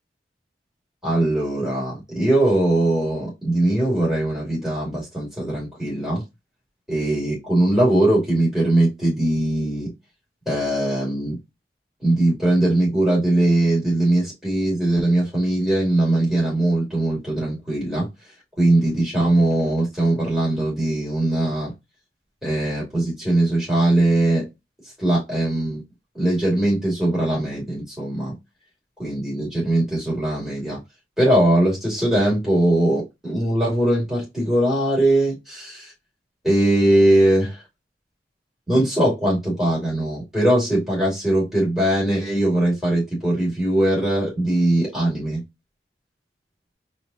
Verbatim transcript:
Allora, io di mio vorrei una vita abbastanza tranquilla e con un lavoro che mi permette di, ehm, di prendermi cura delle, delle mie spese, della mia famiglia in una maniera molto molto tranquilla. Quindi diciamo, stiamo parlando di una eh, posizione sociale sla- ehm, leggermente sopra la media, insomma, quindi leggermente sopra la media. Però allo stesso tempo un lavoro in particolare e non so quanto pagano, però se pagassero per bene io vorrei fare tipo reviewer di anime.